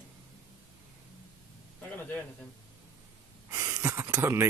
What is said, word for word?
Magkano sa yan, Sam? Ito,